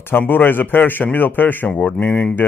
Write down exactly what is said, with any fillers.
Tambura is a Persian, Middle Persian word meaning the